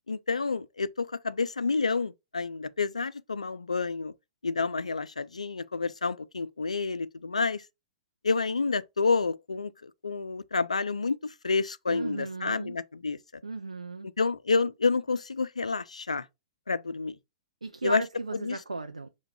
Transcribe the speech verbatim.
Então, eu tô com a cabeça a milhão ainda, apesar de tomar um banho e dar uma relaxadinha, conversar um pouquinho com ele e tudo mais, eu ainda tô com o ca com o trabalho muito fresco ainda, sabe, Uhum, na cabeça. uhum. Então eu eu não consigo relaxar pra dormir. E que Eu acho horas que é que por vocês isso acordam?